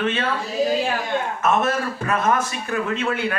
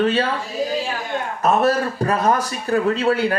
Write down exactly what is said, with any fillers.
அவர் பிரகாசிக்கிற விடிவெளி